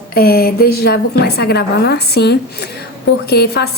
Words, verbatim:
É, desde já eu vou começar gravando assim, porque